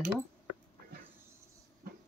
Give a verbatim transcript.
Aduh.